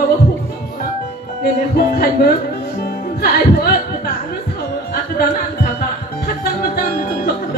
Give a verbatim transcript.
Aku sama nenek hukaimu kai buat kita anu sama aku dana angkata tak tak macam macam